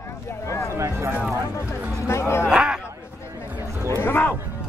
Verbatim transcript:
Ah! Come on!